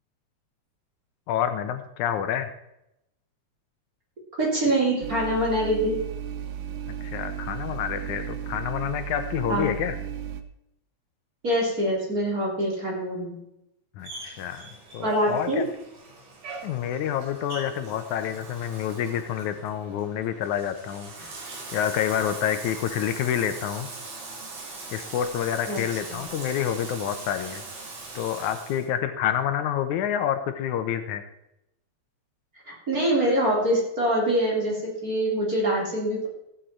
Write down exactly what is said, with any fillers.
और मैडम क्या हो रहा है? कुछ नहीं, खाना बना रही थी। अच्छा, खाना बना रहे थे? तो खाना बनाना क्या आपकी हॉबी है हाँ। क्या? यस यस, मेरी हॉबी है खाना बनाना। अच्छा। तो और और आपकी? क्या? मेरी हॉबी तो जैसे बहुत सारी है, जैसे मैं म्यूज़िक भी सुन लेता हूँ, घूमने भी चला जाता हूँ, या कई बार होता है कि कुछ लिख भी लेता हूँ, स्पोर्ट्स वगैरह खेल लेता हूँ। तो अच्छा। मेरी हॉबी तो बहुत सारी हैं। तो आपकी क्या सिर्फ खाना बनाना हॉबी है या और कुछ भी हॉबीज़ हैं? नहीं, मेरी हॉबीज तो और भी है, जैसे कि मुझे डांसिंग भी